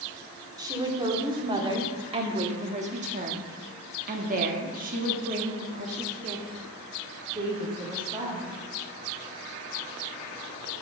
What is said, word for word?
She would go to his mother and wait for her return, and there she would bring the precious gift, David to the sky.